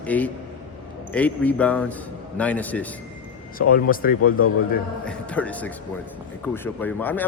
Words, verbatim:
Eight, eight rebounds, nine assists. So almost triple-double din. thirty-six points. May crucial pa yung mga.